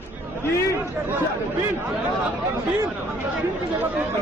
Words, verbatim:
Bir, bir, bir, bir.